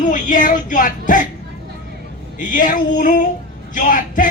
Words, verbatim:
Yero Joatek, Yeru Unu, Joatek.